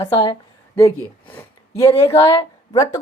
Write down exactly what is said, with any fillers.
ऐसा है। देखिए ये रेखा है, वृत्त